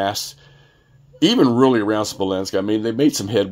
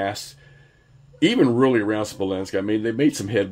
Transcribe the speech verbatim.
even really around Smolensk. I mean, they made some headway.